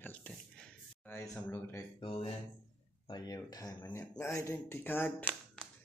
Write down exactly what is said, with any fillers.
चलते हैं गाइस। हम लोग रेडी हो गए और ये उठाए मैंने आइडेंटिटी कार्ड।